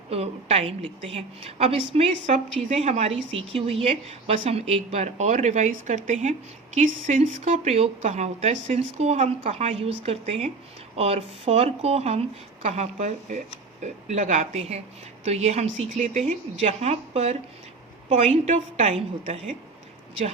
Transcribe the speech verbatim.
Time लिखते हैं। अब इसमें सब चीज़ें हमारी सीखी हुई है, बस हम एक बार और रिवाइज करते हैं कि सिंस का प्रयोग कहाँ होता है, सिंस को हम कहाँ यूज़ करते हैं और फॉर को हम कहाँ पर लगाते हैं। तो ये हम सीख लेते हैं। जहाँ पर पॉइंट ऑफ टाइम होता है,